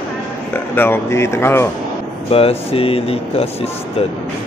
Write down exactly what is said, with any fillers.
Dah berdiri tengah tu. Basilica Sistine.